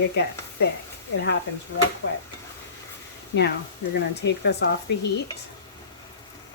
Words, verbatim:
it get thick. It happens real quick. Now, you're going to take this off the heat.